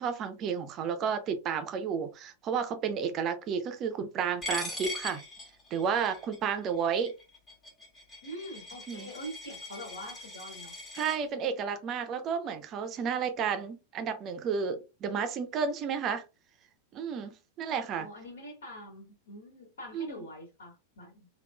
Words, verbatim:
ชอบฟังเพลงของเขา แล้วก็ติดตามเขาอยู่ เพราะว่าเขาเป็นเอกลักษณ์ดี ก็คือคุณปราง ปรางทิพย์ค่ะ หรือว่าคุณปราง The Voice อืม โอเค อืม เอ๊ย เสียงเขาแบบว่าสุดยอดเลยเนาะ ใช่ เป็นเอกลักษณ์มาก แล้วก็เหมือนเขาชนะรายการอันดับ หนึ่ง คือ The Masked Singer ใช่ไหมคะ? อืม นั่นแหละคอ๋อ ่ะ อันนี้ไม่ได้ตาม อืม ตามแค่ The อืม Voice ค่ะ มัน